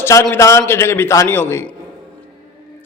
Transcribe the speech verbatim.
संविधान की जगह बितानी हो गई।